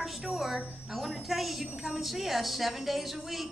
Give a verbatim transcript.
Our store, I want to tell you, you can come and see us seven days a week.